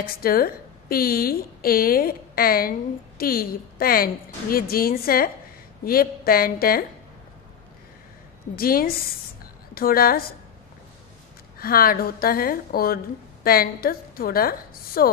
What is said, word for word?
Next P A N T pant, ये jeans है, ये पैंट है। जीन्स थोड़ा हार्ड होता है और पैंट थोड़ा सॉफ्ट।